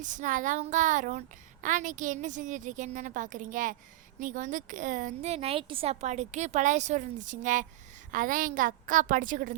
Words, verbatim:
நான் தான் உங்க அருண். நான் இன்றைக்கி என்ன செஞ்சிட்ருக்கேன்னு தானே பார்க்குறீங்க. இன்றைக்கி வந்து வந்து நைட்டு சாப்பாடுக்கு பழைய சோறு இருந்துச்சுங்க. அதான் எங்கள் அக்கா படிச்சுக்கிட்டு